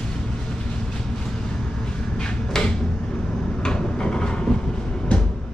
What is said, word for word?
(no speech)